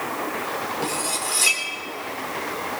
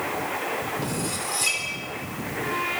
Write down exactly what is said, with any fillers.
(no speech)